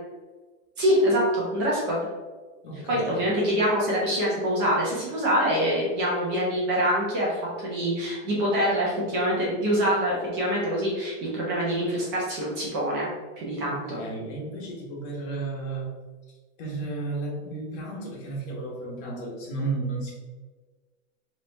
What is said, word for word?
Sì, esatto, un dress code. Poi Okay. ovviamente chiediamo se la piscina si può usare, se si può usare diamo via libera anche al fatto di di poterla effettivamente di usarla effettivamente, così il problema di rinfrescarsi non si pone più di tanto. Okay, e invece tipo per per la il pranzo, perché alla fine volevo fare un pranzo, se non non si